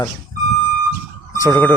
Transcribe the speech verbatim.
ছোটো ছোটো